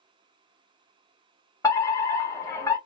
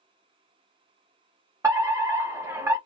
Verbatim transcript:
(no speech)